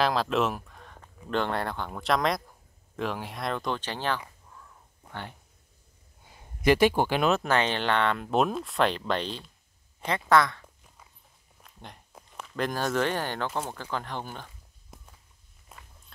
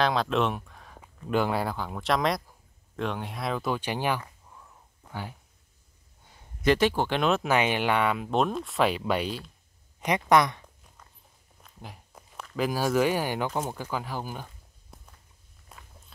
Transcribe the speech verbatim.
ngang mặt đường. Đường này là khoảng một trăm mét. Đường này hai ô tô tránh nhau. Đấy. Diện tích của cái lô đất này là bốn phẩy bảy hecta. Bên dưới này nó có một cái con hông nữa.